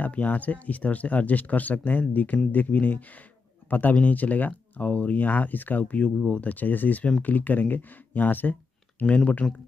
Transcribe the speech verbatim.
आप यहाँ से इस तरह से एडजस्ट कर सकते हैं, दिख दिख भी नहीं पता भी नहीं चलेगा। और यहाँ इसका उपयोग भी बहुत अच्छा है। जैसे इस पर हम क्लिक करेंगे, यहाँ से मेनू बटन